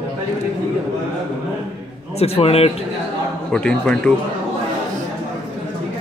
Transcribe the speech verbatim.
six point eight, fourteen point two.